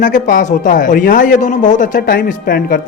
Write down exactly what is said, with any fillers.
के पास होता है और यहाँ ये दोनों बहुत अच्छा टाइम स्पेंड करते हैं।